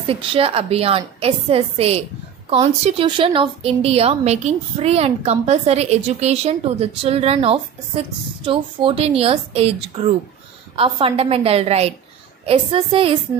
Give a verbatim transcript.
Shiksha Abhiyan S S A, Constitution of India making free and compulsory education to the children of six to fourteen years age group a fundamental right. S S A is